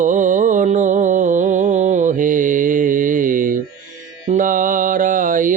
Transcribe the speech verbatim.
হে Narayan.